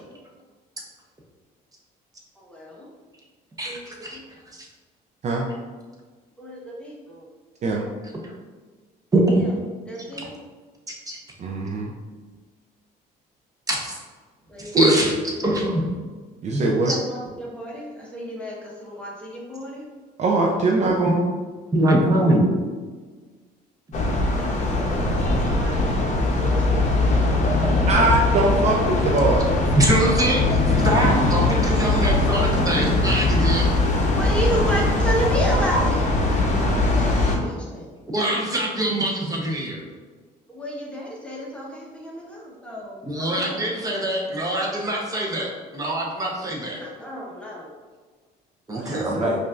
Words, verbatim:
ها. Udah begitu. Iya. Iya, jadi Mm-hmm. You say what? I say you like some what's in your body? Oh, I did not go. Like that. I don't fuck with the boy. Josie, stop talking to young man first thing. What are you like telling me about? Well, stop your motherfucking ear. Well, your daddy said it's okay for him to go. Oh. No, I didn't say that. No, I did not say that. No, I did not say that. Oh, no. Okay, I'm not.